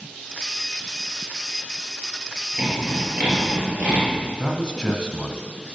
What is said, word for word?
That was Jeff's money.